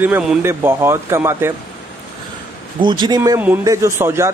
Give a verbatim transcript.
में मुंडे बहुत कम आते हैं। गुजरी में मुंडे जो सौजात